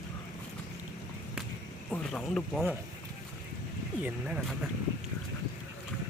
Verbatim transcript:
ஒரு ரவுண்டு போவோம், என்ன நினைப்பேன்.